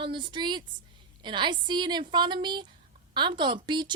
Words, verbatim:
on the streets and I see it in front of me, I'm gonna beat you.